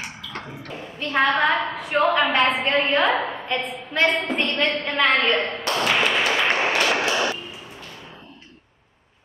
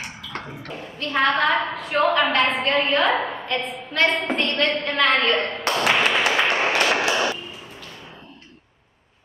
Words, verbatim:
We have our show ambassador here. It's Miss Zebeth Emmanuel.